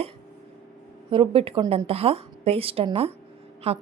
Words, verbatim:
ರುಬ್ಬಿಟ್ಕೊಂಡಂತಹ ಪೇಸ್ಟನ್ನು ಹಾಕಿ